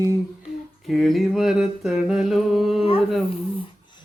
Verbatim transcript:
കിളിമരത്തണലോരം